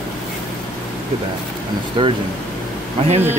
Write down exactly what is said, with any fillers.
Look at that. And a sturgeon. My hands are